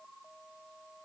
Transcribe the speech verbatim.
(no speech)